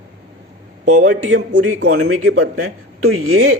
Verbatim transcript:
poverty हम पूरी economy की पढ़ते हैं, तो ये